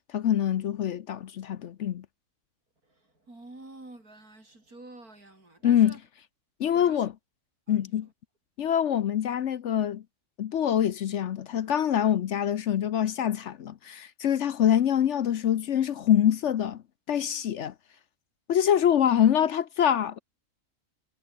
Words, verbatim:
它可能就会导致他得病吧。哦，原来是这样啊！但是嗯，因为我就是，我，啊，嗯，你说。因为我们家那个布偶也是这样的，它刚来我们家的时候就把我吓惨了，就是它回来尿尿的时候居然是红色的，带血，我就想说完了，它咋了？